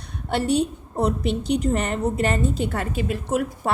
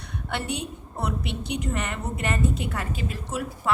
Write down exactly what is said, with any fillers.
अली और पिंकी जो है वो ग्रैनी के घर के बिल्कुल